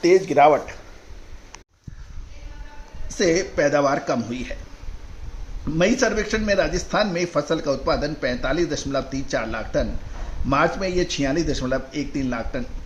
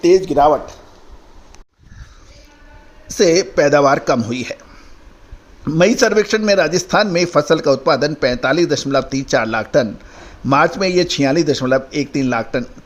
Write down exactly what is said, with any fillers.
तेज गिरावट से पैदावार कम हुई है। मई सर्वेक्षण में राजस्थान में फसल का उत्पादन पैंतालीस दशमलव तीन चार लाख टन, मार्च में ये छियालीस दशमलव एक तीन लाख टन